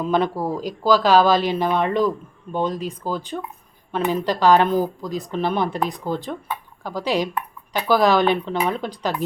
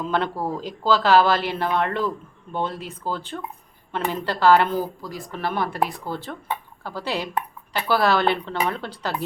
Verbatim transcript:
మనకు ఎక్కువ కావాలి అన్న వాళ్ళు బౌల్ తీసుకోవచ్చు. మనం ఎంత కారము ఉప్పు తీసుకున్నామో అంత తీసుకోవచ్చు. కాకపోతే తక్కువ కావాలి అనుకున్న వాళ్ళు కొంచెం తగ్గి